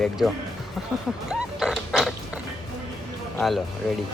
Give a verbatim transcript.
જો હાલો રેડી.